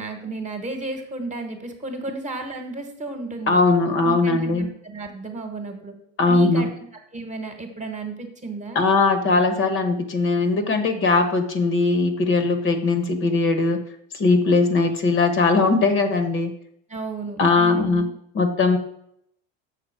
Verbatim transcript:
నాకు నేనదే జేసుకుంటా అని జెప్పేసి కొన్ని కొన్ని సార్లు అనిపిస్తూ ఉంటుంది. అవును. అవునండి. ఏంటంటే నాకేదైనా అర్థం అవ్వనప్పుడు. అవును. మీకట్లా ఏమైనా ఎప్పుడైనా అనిపిచ్చిందా? ఆ! చాలా సార్లు అనిపిచ్చింది. ఎందుకంటే గ్యాపొచ్చింది. ఈ పీరియడ్‌లో ప్రెగ్నెన్సీ పీరియడ్, స్లీప్‌లెస్ నైట్స్ ఇలా చాలా ఉంటాయి గదండీ! అవును. ఆ! హ్మ్. హ్మ్. మొత్తం